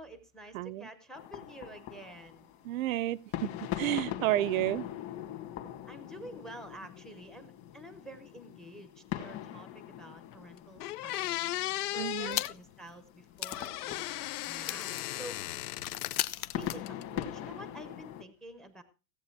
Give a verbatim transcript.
It's nice to Hi. catch up with you again. Hi. How are you? I'm doing well, actually. I'm, and I'm very engaged with our topic about parental styles or parenting styles before and now. So, speaking of which, you know what? I've been thinking about